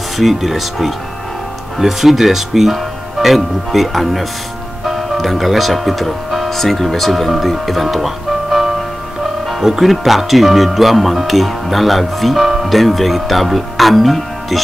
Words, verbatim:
fruit de l'esprit. Le fruit de l'esprit est groupé à neuf dans Galates chapitre cinq, le verset vingt-deux et vingt-trois. Aucune partie ne doit manquer dans la vie d'un véritable ami